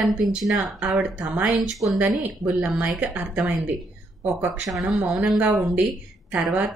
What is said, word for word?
అనిపించినా ఆవిడ తమాయించుకుందని బుల్లమ్మాయికి అర్థమైంది. ఒక క్షణం మౌనంగా ఉండి తర్వాత